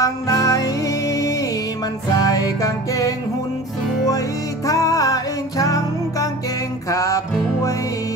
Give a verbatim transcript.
ทางไหนมันใส่กางเกงหุ่นสวยถ้าเองชังกางเกงขาดด้วย